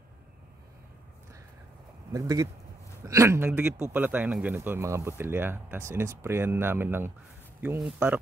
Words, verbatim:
Nagdikit nagdikit po pala tayo ng ganito, mga botelya. Tapos inisprayan namin ng yung para